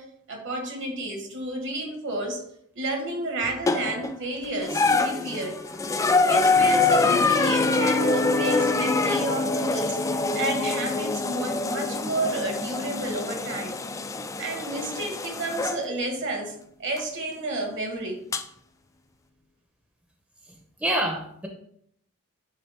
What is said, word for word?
opportunities to reinforce learning rather than failures to be feared. It builds resilience and makes memory of goals and habits more, much more uh, durable over time. And mistake becomes lessons etched in uh, memory. Yeah,